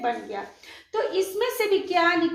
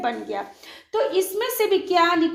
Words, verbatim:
बन गया। तो इसमें से भी क्या